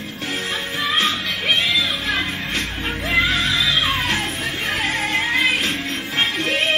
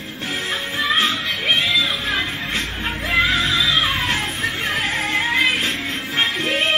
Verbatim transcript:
(no speech)